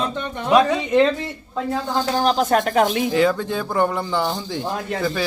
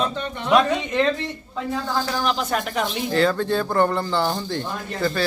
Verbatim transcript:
ਬਾਕੀ ਇਹ ਵੀ ਪੰਜਾਂ ਦਸਾਂ ਦਿਨਾਂ ਆਪਾਂ ਸੈੱਟ ਕਰ ਲਈ। ਇਹ ਆ ਵੀ ਜੇ ਪ੍ਰੋਬਲਮ ਨਾ ਹੁੰਦੀ ਤੇ